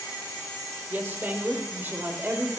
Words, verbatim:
Yes, Penguin, you shall have everything